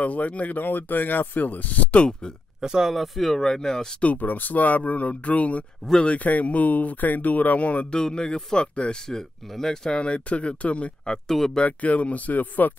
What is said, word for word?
I was like, nigga, the only thing I feel is stupid. That's all I feel right now, stupid. I'm slobbering, I'm drooling, really can't move, can't do what I want to do, nigga, fuck that shit. And the next time they took it to me, I threw it back at them and said, fuck